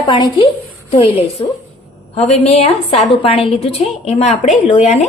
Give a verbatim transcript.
પાણીથી ધોઈ લઈશું। હવે મેં આ સાદું પાણી લીધું છે, એમાં આપણે લોયાને